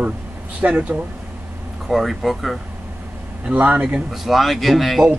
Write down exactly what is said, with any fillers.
Senator Cory Booker and Lonergan. Was Lonergan a...